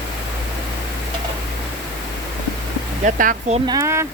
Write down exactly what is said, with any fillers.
อย่าตากฝนนะ